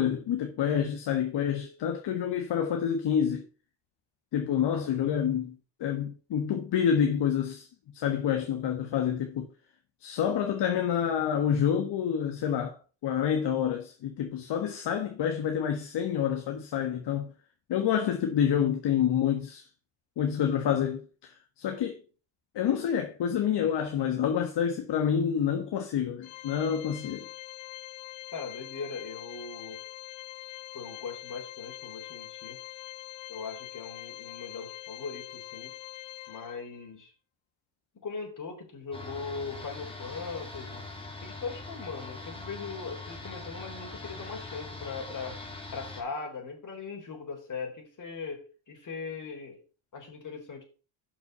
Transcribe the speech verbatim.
muita quest, side quest, tanto que eu joguei Final Fantasy quinze. Tipo, nossa, o jogo é, é entupido de coisas, side quest no caso, pra fazer, tipo, só pra tu terminar o jogo, sei lá, quarenta horas. E tipo, só de side quest vai ter mais cem horas só de side. Então, eu gosto desse tipo de jogo que tem muitos, muitas coisas pra fazer. Só que, eu não sei, é coisa minha, eu acho, mas Hogwarts Legacy pra mim não consigo, velho. Não consigo. Cara, doideira, eu, eu gosto bastante, não vou te mentir. Eu acho que é um, um dos meus jogos favoritos, assim. Mas tu comentou que tu jogou Final Fantasy. O que tu achou, mano? Eu sempre vejo vocês comentando, mas eu nunca queria dar uma chance pra, pra, pra saga, nem pra nenhum jogo da série. O que, que você, o que que você acha de interessante?